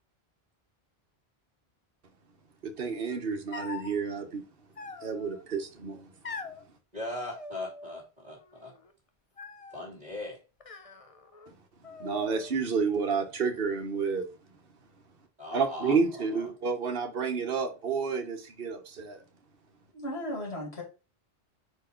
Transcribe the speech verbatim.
Good thing Andrew's not in here. I'd be that would have pissed him off. Funny. No, that's usually what I trigger him with. I don't mean to, but when I bring it up, boy, does he get upset. I really don't care.